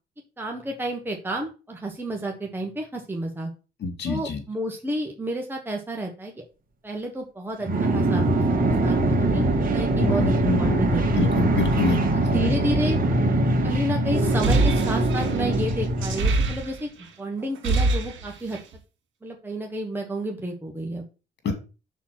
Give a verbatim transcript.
कि काम के टाइम पे काम और हँसी-मज़ाक के टाइम पे हँसी-मज़ाक। जी, तो जी, जी। मोस्टली मेरे साथ ऐसा रहता है कि पहले तो बहुत अच्छा-खासा सबके साथ मिल होता है कि बहुत अच्छी बॉन्डिंग रहती है। बिल्कुल, बिल्कुल, बिल्कुल। धीरे-धीरे कहीं न कहीं समय के साथ-साथ मैं ये देख पा रही हूँ कि मतलब जैसे एक बॉन्डिंग थी ना जो वो काफ़ी हद तक मतलब कहीं न कहीं मैं कहूँगी ब्रेक हो गई है अब।